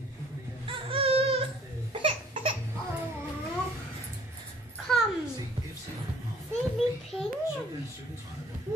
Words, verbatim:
Kom. Se, vi penge.